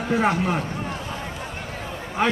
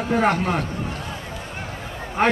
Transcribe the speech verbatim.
rahmat.